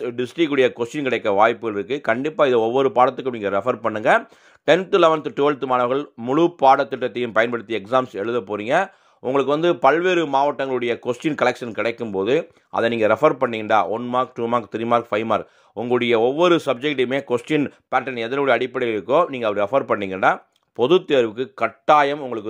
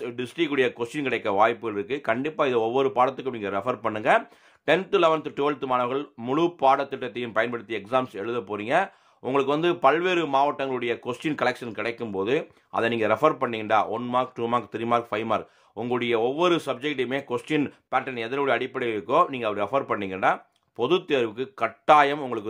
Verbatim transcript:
District உடைய question கிடைக்க வாய்ப்பு இருக்குது. கண்டிப்பாக இதை ஒவ்வொரு பாடத்துக்கும் நீங்கள் ரெஃபர் பண்ணுங்கள். டென்த்து லெவன்த்து டுவெல்த்து மாணவர்கள் முழு பாடத்திட்டத்தையும் பயன்படுத்தி எக்ஸாம்ஸ் எழுத போகிறீங்க. உங்களுக்கு வந்து பல்வேறு மாவட்டங்களுடைய கொஸ்டின் கலெக்ஷன் கிடைக்கும் போது அதை நீங்கள் refer பண்ணிங்கடா one mark two mark three mark five mark உங்களுடைய ஒவ்வொரு சப்ஜெக்டையுமே கொஸ்டின் பேட்டர்ன் எதனுடைய அடிப்படையில் இருக்கோ நீங்கள் அப்படி ரெஃபர் பண்ணிங்கன்னா பொது தேர்வுக்கு கட்டாயம் உங்களுக்கு